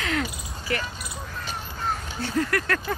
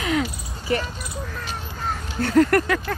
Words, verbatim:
Kayak